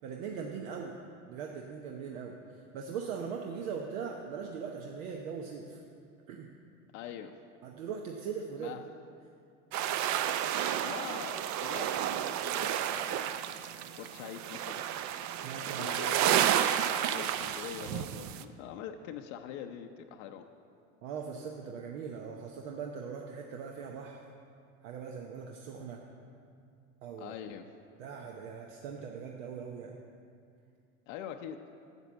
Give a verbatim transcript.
فالاثنين جامدين قوي بجد، الاثنين جامدين قوي. بس بص اهرامات وجيزه وبتاع بلاش دلوقتي عشان هي الجو صيف. ايوه هتروح تتسلق وده بورسعيد اماكن الساحليه دي بتبقى حلوه. اه في الصيف بتبقى جميله، اه خاصه بقى انت لو رحت حته بقى فيها بحر، حاجه بقى زي ما بقول لك السخنه او ايوه لا يعني هتستمتع بجد قوي قوي يعني. ايوه اكيد.